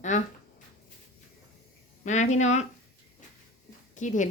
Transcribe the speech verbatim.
เอามาพี่น้องคิดเห็น